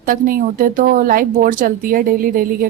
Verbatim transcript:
तक नहीं होते तो लाइफ बोर चलती है डेली डेली के